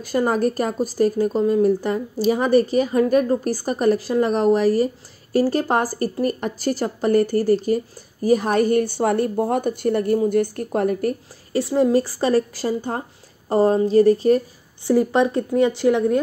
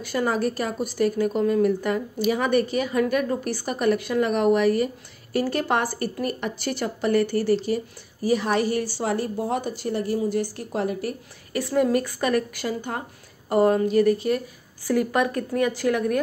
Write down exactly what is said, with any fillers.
Collection आगे क्या कुछ देखने को हमें मिलता है। यहाँ देखिए हंड्रेड रुपीज़ का कलेक्शन लगा हुआ है। ये इनके पास इतनी अच्छी चप्पलें थी। देखिए ये हाई हील्स वाली बहुत अच्छी लगी मुझे इसकी क्वालिटी। इसमें मिक्स कलेक्शन था और ये देखिए स्लीपर कितनी अच्छी लग रही है।